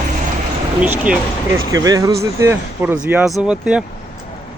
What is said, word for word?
Мішки трошки вигрузити, порозв'язувати.